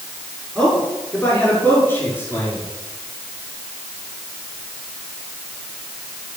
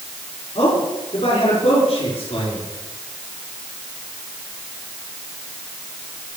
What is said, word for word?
Oh, if I had a boat, she exclaimed.